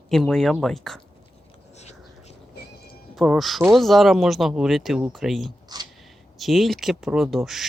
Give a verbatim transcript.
І моя байка. Про що зараз можна говорити в Україні? Тільки про дощ.